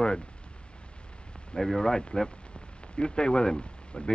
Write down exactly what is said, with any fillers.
Word. Maybe you're right, Cliff. You stay with him.